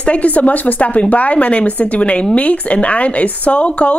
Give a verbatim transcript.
Thank you so much for stopping by. My name is Cynthia Renee Meeks, and I'm a soul coach